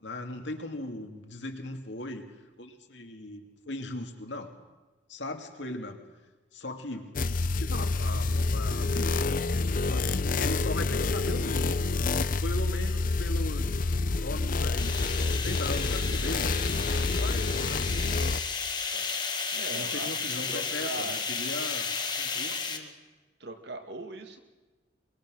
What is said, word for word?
né? Não tem como dizer que não foi, ou não foi, foi injusto, não. Sabe-se que foi ele mesmo. Só que, que não, a, a, ele só vai ter que saber o que pelo menos pelos nossos aí, trinta anos da vida dele, mas é, não teria opinião perfeita, não queria cumprir a pena. Trocar ou isso,